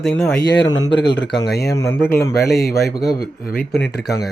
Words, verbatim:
பார்த்தீங்கன்னா, ஐயாயிரம் நண்பர்கள் இருக்காங்க. ஐயாயிரம் நண்பர்கள் நம்ம வேலை வாய்ப்புக்காக வெ வெயிட் பண்ணிட்டு இருக்காங்க.